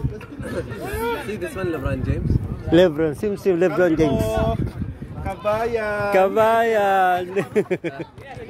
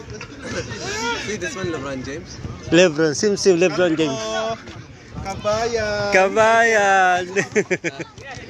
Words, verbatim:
See this one, LeBron James. LeBron, sim sim LeBron James. Kabayan. Kabayan.